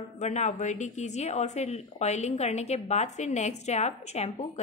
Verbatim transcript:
वरना अवॉइड ही कीजिए। और फिर ऑयलिंग करने के बाद फिर नेक्स्ट डे आप शैम्पू